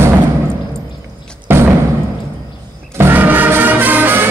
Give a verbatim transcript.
(no speech)